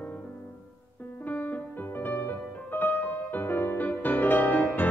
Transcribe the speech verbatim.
(no speech)